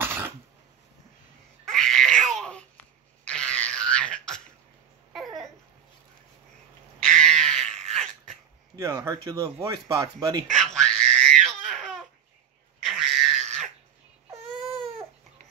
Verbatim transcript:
You're gonna hurt your little voice box, buddy.